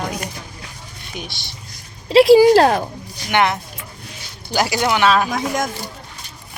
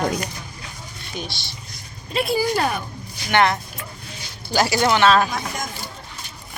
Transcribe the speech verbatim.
শেষ। এটা কিনে দাও না, লাগে যেমন